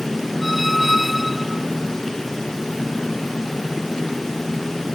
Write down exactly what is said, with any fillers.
(no speech)